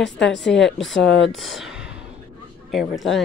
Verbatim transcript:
That's the episodes, everything.